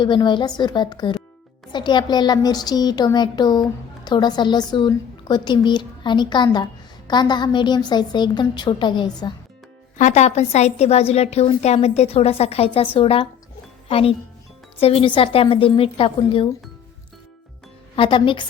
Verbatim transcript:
बनवायला सुरुवात करू. त्यासाठी आपल्याला मिरची, टोमॅटो, थोडासा लसूण, कोथिंबीर आणि कांदा. कांदा हा मीडियम साईजचा एकदम छोटा घ्यायचा. आता आपण साहित्य बाजूला ठेवून त्यामध्ये थोडासा खायचा सोडा आणि चवीनुसार त्यामध्ये मीठ टाकून घेऊ. आता मिक्स